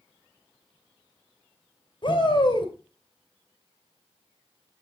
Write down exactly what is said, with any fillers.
Woo!